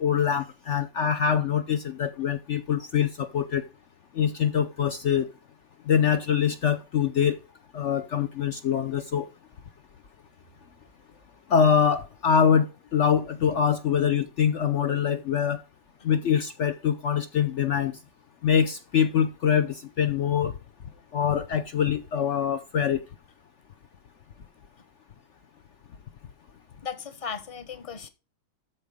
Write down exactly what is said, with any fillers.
or lamp. And I have noticed that when people feel supported instead of pursued, they naturally stuck to their uh, commitments longer. So uh, I would love to ask whether you think a modern life where with its pet to constant demands makes people crave discipline more or actually uh, fear it. That's a fascinating question.